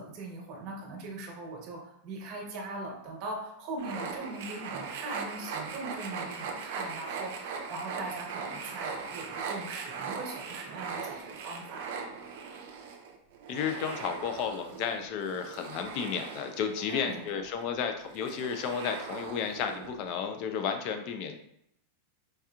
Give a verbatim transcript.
冷静一会儿，那可能这个时候我就离开家了。等到后面我证明给你们看，用行动证明给你们看，然后然后大家可能才有一个共识，你会选择什么样的解决方法？其实争吵过后，冷战是很难避免的。就即便是生活在同，尤其是生活在同一屋檐下，你不可能就是完全避免